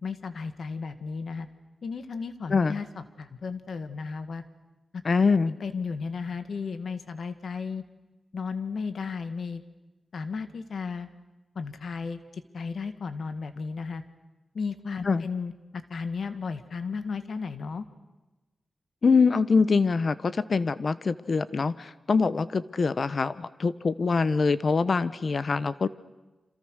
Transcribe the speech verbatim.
ไม่สบายใจแบบนี้นะคะทีนี้ทางนี้ขออนุญาตค่ะสอบถามเพิ่มเติมนะคะว่าอาอการที่าเป็นอยู่เนี่ยนะคะที่ไม่สบายใจนอนไม่ได้ไม่สามารถที่จะผ่อนคลายจิตใจได้ก่อนนอนแบบนี้นะคะมีความเป็นค่ะอาการเนี้ยบ่อยครั้งมากน้อยแค่ไหนเนาะอืมเอาจริงๆอะค่ะก็จะเป็นแบบว่าเกือบๆเนาะต้องบอกว่าเกือบๆอะค่ะทุกๆวันเลยเพราะว่าบางทีอะค่ะเราก็